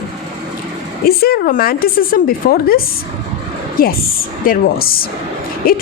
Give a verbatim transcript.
Is there romanticism before this? Yes, there was. It